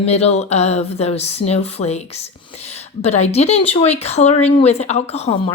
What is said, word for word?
middle of those snowflakes. But I did enjoy coloring with alcohol markers.